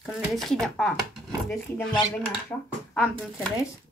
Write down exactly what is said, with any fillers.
Când le deschidem, a, deschidem la venașa, am înțeles.